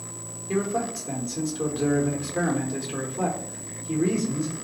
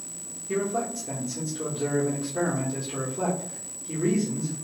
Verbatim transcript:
He reflects then, since to observe and experiment is to reflect. He reasons,